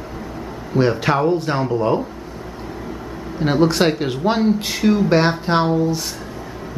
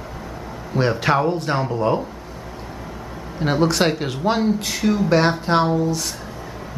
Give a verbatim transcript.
We have towels down below. And it looks like there's one, two bath towels